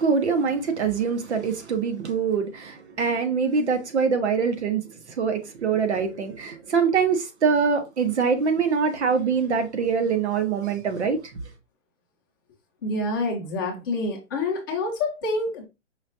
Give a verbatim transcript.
good, your mindset assumes that it's to be good, and maybe that's why the viral trends so exploded. I think sometimes the excitement may not have been that real in all momentum, right? Yeah, exactly. And I also think